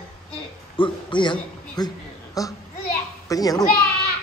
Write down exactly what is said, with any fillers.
อุ้ยเป็นยังเฮ้ยฮะเป็นยังลูก